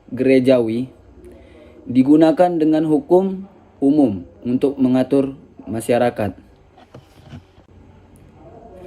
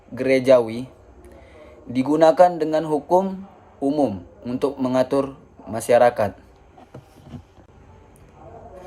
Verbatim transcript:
gerejawi digunakan dengan hukum umum untuk mengatur masyarakat.